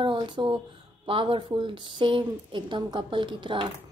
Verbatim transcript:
also powerful, same एकदम couple की तरह